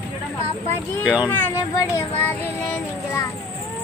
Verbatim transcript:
पापा जी मैंने बड़े वाले लेने